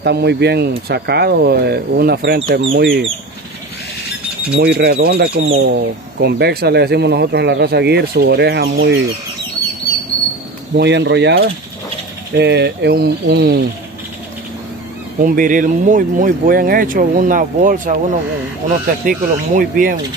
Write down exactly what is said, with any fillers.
Está muy bien sacado, eh, una frente muy, muy redonda, como convexa, le decimos nosotros a la raza Gir, su oreja muy, muy enrollada, eh, un, un, un viril muy, muy bien hecho, una bolsa, unos, unos testículos muy bien.